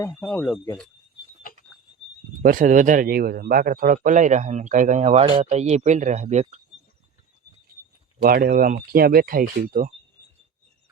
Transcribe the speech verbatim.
હું લોક ગયો વરસાદ વધારે જ આવ્યો હતો બાકરા થોડાક પલાઈ રહ્યા ને કાંઈક અહીંયા વાડે હતા એ પેલ રહ્યા બેક વાડે હવે આમાં ક્યાં બેઠા છે તો